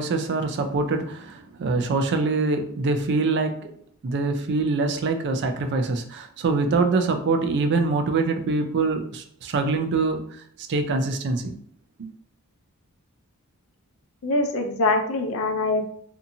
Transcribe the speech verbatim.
voices are supported uh, socially, they feel like they feel less like uh, sacrifices. So without the support, even motivated people s- struggling to stay consistency. Yes, exactly. And I